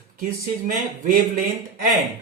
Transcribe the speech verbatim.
किस चीज में? Wavelength and